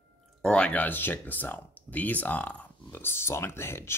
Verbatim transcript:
Alright guys, check this out. These are the Sonic the Hedgehog